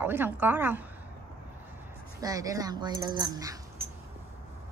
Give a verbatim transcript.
Ổi không có đâu. Đây để Lan quay lại gần nè.